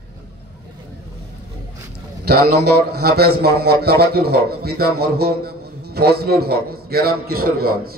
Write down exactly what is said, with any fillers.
চার নম্বর হাফেজ মোহাম্মদ তাবাজুল হক, পিতা মরহুম ফজলুল হক, গ্রাম কিশোরগঞ্জ।